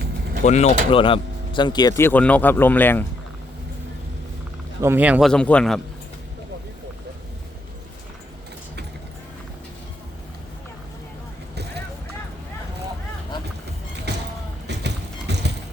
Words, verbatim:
ขนนกโลดครับสังเกตที่ขนนกครับลมแรงลมแห้งพอสมควรครับ